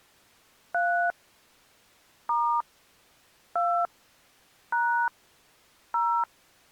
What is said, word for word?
(no speech)